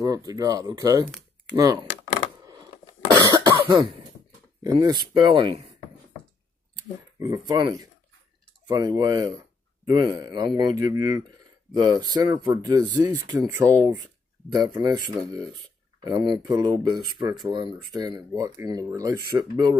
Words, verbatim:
up to God, okay? Now, in this spelling, there's a funny, funny way of doing it. And I'm going to give you the Center for Disease Control's definition of this. And I'm going to put a little bit of spiritual understanding what in the relationship builder